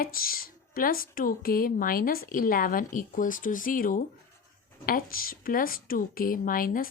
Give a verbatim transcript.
h plus two k minus eleven equals to zero, h plus two k minus